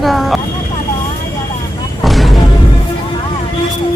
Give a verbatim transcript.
Na.